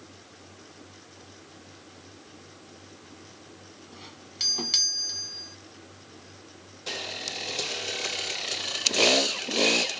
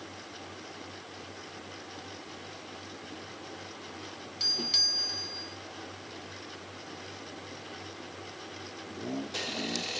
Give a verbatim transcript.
(no speech)